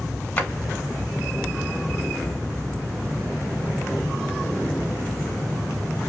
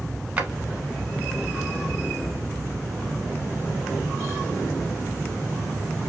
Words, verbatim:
(no speech)